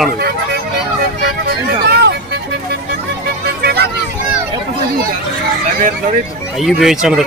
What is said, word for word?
അയ്യോ ഉപയോഗിച്ചാണ്